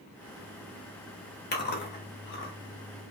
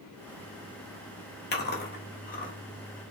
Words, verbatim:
(no speech)